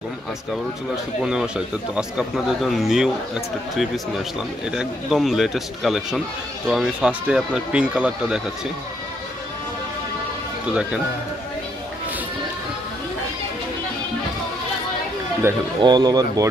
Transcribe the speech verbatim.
আজকে আবারও চলে আসছে পূর্ণিমা শাড়িতে। তো আজকে আপনাদের জন্য নিউ একটা থ্রি পিস নিয়ে আসলাম, এটা একদম লেটেস্ট কালেকশন। তো আমি ফার্স্টে আপনার পিঙ্ক কালারটা দেখাচ্ছি, তো দেখেন দেখেন অল ওভার বডি